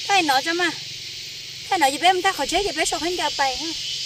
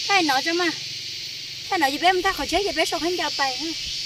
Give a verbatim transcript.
thay nó cho mà thay nó gì bé ta khỏi chế gì bé sọc hết cả bay